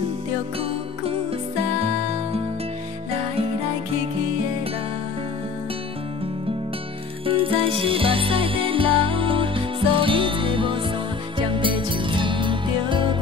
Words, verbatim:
着苦苦嗽，来来去去的人，不知是目屎在流，所以找无煞，将地树藏着。